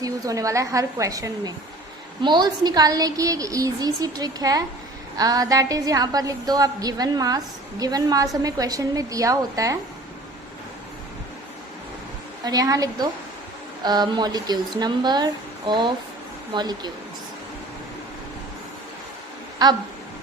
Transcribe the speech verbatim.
Use होने वाला है हर क्वेश्चन में। मोल्स निकालने की एक इजी सी ट्रिक है, दैट इज़ यहाँ पर लिख दो आप गिवन मास। गिवन मास हमें क्वेश्चन में दिया होता है और यहाँ लिख दो मॉलिक्यूल्स, नंबर ऑफ मॉलिक्यूल्स। अब